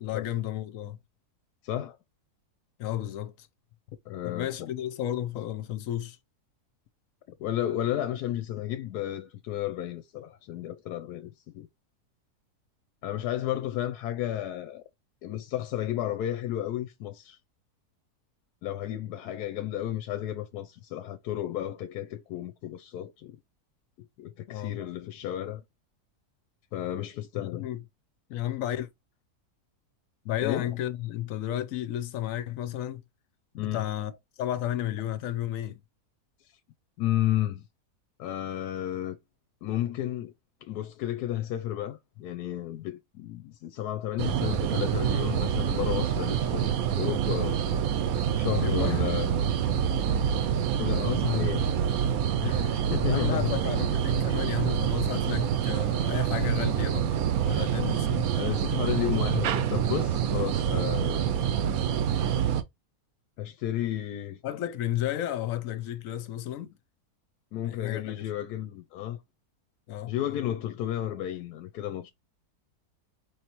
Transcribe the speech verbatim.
لا جامدة موت اه. صح؟ اه بالظبط. طب آه ماشي طب كده لسه برضه مخ- ما خلصوش. ولا ولا لا، مش ام جي سبعة، هجيب آه، تلتمية واربعين الصراحه، عشان دي اكتر عربيه نفسي فيها. انا مش عايز برضو فاهم حاجه، مستخسر اجيب عربيه حلوه قوي في مصر. لو هجيب حاجه جامده قوي مش عايز اجيبها في مصر صراحه، طرق بقى وتكاتك وميكروباصات والتكسير اه اللي في الشوارع، فمش يا مستاهله. عم، يا عم بعيد، بعيدا عن ايه؟ كده، انت دلوقتي لسه معاك مثلا امم بتاع سبعة تمانية مليون، هتعمل بيهم ايه؟ امم آه ممكن. بص كده كده هسافر بقى يعني، بت... سبعة وثمانية هسافر ثلاثة مليون مثلا بره مصر، في أوروبا، شهر يوم واحد. ولا كده. اه صحيح. يا عم هات لك عربيتين كمان يا عم، خلاص هات لك آه، اي حاجة غالية بقى، بلاش ام سي. حوار اليوم واحد. طب بص خلاص، ه- هشتري. هات لك رنجاية او هات لك جي كلاس مثلا، اي ممكن حاجة اجيب لي غالية جي شوية. واجن، اه. اه جي واجن و تلتمية واربعين انا كده مبسوط.